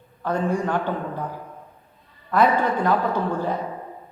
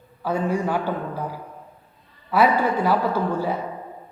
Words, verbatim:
அதன் மீது நாட்டம் கொண்டார். ஆயிரத்தி தொள்ளாயிரத்தி நாற்பத்தொம்போதில்